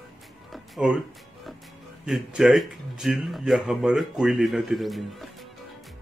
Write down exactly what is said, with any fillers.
और ये जैक, जिल या हमारा कोई लेना देना नहीं।